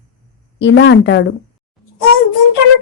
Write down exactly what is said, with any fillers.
ఇలా అంటాడు,